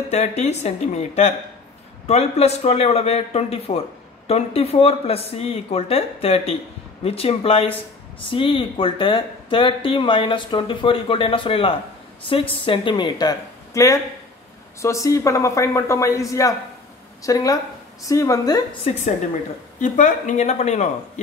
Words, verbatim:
thirty centimeter. twelve plus twelve எவ்வளவு twenty-four. twenty-four plus C equal to thirty, which implies C equal to thirty minus twenty-four equal to என்ன சொல்லலாம் six centimeter. Clear? So C இப்ப நம்ம find பண்ணிட்டோமா ஈஸியா? சரிங்களா? C வந்து six centimeter. இப்போ நீங்க என்ன பண்ணணும்?